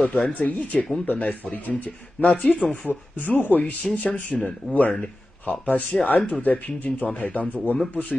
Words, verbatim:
端这一节功能来获得警戒。那这种符如何与心相许能？无二呢？好，它先安住在平静状态当中，我们不是